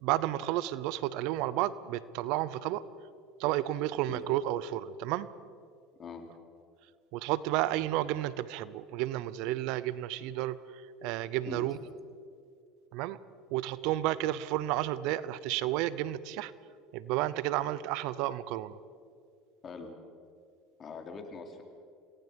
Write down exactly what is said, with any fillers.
بعد ما تخلص الوصفه وتقلبهم على بعض بتطلعهم في طبق طبق يكون بيدخل الميكرويف او الفرن. تمام. اه وتحط بقى اي نوع جبنه انت بتحبه، جبنه موتزاريلا، جبنه شيدر، آه جبنه رومي. تمام. وتحطهم بقى كده في الفرن عشر دقايق تحت الشوايه، الجبنه تسيح، يبقى بقى انت كده عملت احلى طبق مكرونه. حلو، عجبتني وصفتك.